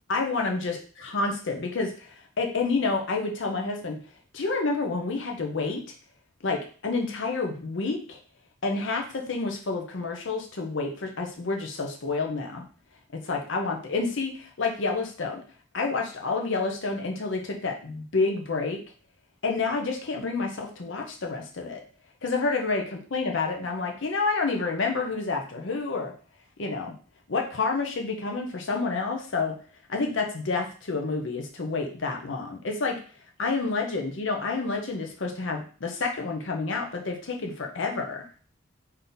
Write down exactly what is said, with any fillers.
I want them just constant because, and, and you know, I would tell my husband, do you remember when we had to wait like an entire week and half the thing was full of commercials to wait for? I said, we're just so spoiled now. It's like, I want the, and see, like Yellowstone. I watched all of Yellowstone until they took that big break. And now I just can't bring myself to watch the rest of it. Because I've heard everybody complain about it. And I'm like, you know, I don't even remember who's after who or, you know, what karma should be coming for someone else. So I think that's death to a movie, is to wait that long. It's like I Am Legend. You know, I Am Legend is supposed to have the second one coming out, but they've taken forever.